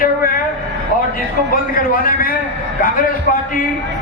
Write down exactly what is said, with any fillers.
हुए और जिसको बंद करवाने में कांग्रेस पार्टी